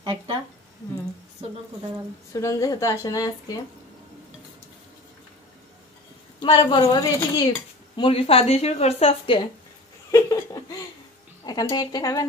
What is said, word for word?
একটা সুডন কোথায় গেল? সুডন যেহেতু আসে না আজকে, মারে বড় ভাবে এটা কি মুরগির পা দিয়ে শুরু করছে আজকে। এখান থেকে একটা খাবেন?